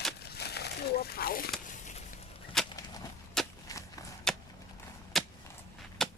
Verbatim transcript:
กลัวเผา